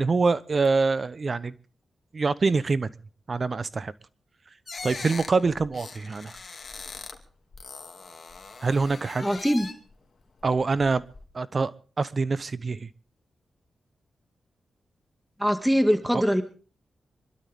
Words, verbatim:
هو آه، يعني يعطيني قيمتي على ما أستحق. طيب في المقابل كم أعطيه أنا؟ هل هناك حل أعطيه أو أنا أت- أفدي نفسي به؟ أعطيه بالقدر أو ال-